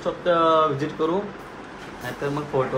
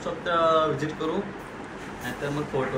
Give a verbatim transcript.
फक्त विजिट करू नाहीतर मग फोटो